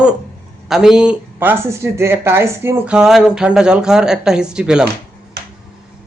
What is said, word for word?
আমি পাঁচ হিস্ট্রিতে একটা আইসক্রিম খাওয়া এবং ঠান্ডা জল খাওয়ার একটা হিস্ট্রি পেলাম।